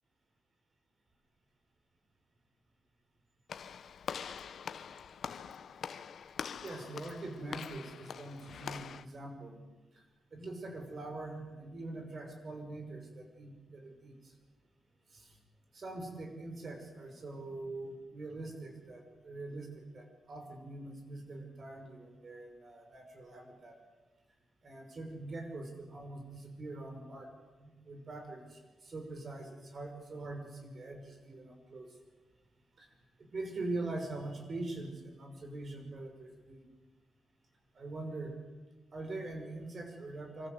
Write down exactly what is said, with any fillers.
Yes, the orchid mantis is one key example. It looks like a flower and even attracts pollinators that eat that it eats. Some stick insects are so realistic that realistic that often humans miss them entirely when they're in a natural habitat. And certain geckos can almost disappear on a bark with patterns so precise it's hard so hard to see the edges even up close. It makes you realize how much patience and observation predators need. I wonder, are there any insects or reptiles